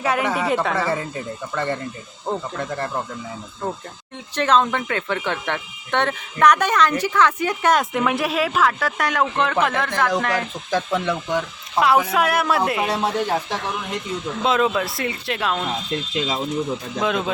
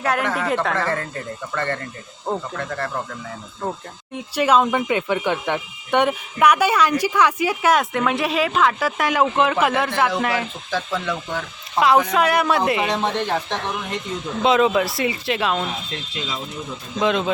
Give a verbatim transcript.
Guarantee घेता कपडा guaranteed आहे कपडा गॅरंटेड आहे कपड्याचा काय प्रॉब्लेम नाही. ओके. सिल्कचे गाऊन पण प्रेफर करतात. तर दादा ह्यांची खासियत काय असते म्हणजे हे फाटत नाही लवकर कलर जात नाही सुकतात पण लवकर पावसाळ्यामध्ये पावसाळ्यामध्ये जास्त करून हेच यूज होतात. बरोबर. सिल्कचे गाऊन सिल्कचे गाऊन यूज होतात बरोबर.